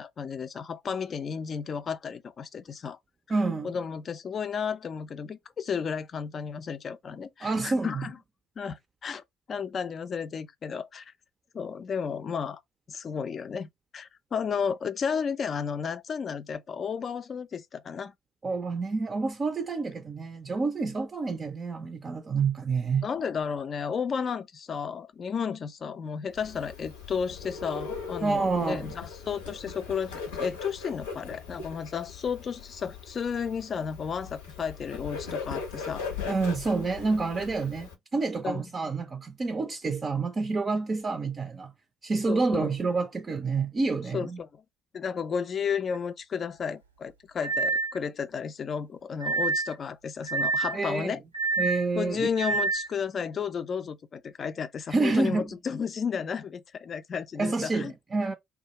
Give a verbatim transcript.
感じでさ、葉っぱ見て人参って分かったりとかしててさ、うん。子供ってすごいなーって思うけど、びっくりするぐらい簡単に忘れちゃうからね。あ、そうなの。簡単に忘れていくけど。そう、でもまあ、すごいよね。あの、うちはあれでは、あの、夏になるとやっぱ大葉を育ててたかな。大葉ね。大葉育てたいんだけどね。上手に育たないんだよね。アメリカだとなんかね。なんでだろうね。大葉なんてさ、日本じゃさ、もう下手したら越冬してさ、あの、ね、あ雑草としてそこら、越冬してんのかあれ。なんかまあ雑草としてさ、普通にさ、なんかわんさか生えてるお家とかあってさ、あ、うん、そうね。なんかあれだよね。種とかもさ、なんか勝手に落ちてさ、また広がってさ、みたいな。しそどんどんそうそう広がってくよね。いいよね。そうそう。で、なんかご自由にお持ちくださいとか言って書いてくれてたりするお、あの、お家とかあってさ、その葉っぱをね、えご自由ー、えにお持ちください、どうぞどうぞとか言って書いてあってさ、本当に持ー、つってほしいんだな、みたいな感じでさ、優しいね。うん。